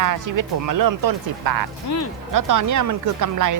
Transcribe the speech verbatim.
ชีวิตผมมาเริ่มต้นสิบบาทแล้วตอนนี้มันคือกำไร